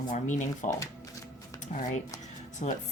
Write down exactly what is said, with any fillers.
more meaningful. All right, so let's